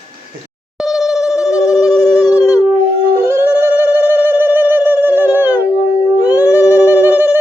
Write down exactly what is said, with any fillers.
(no speech)